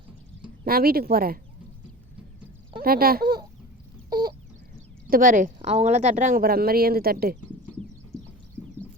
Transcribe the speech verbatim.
நான் வீட்டுக்கு போகிறேன், டாட்டா. இது பாரு அவங்களாம் தட்டுறாங்க பாரு, அந்த மாதிரி ஏந்து தட்டு.